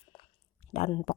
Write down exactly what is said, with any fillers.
dan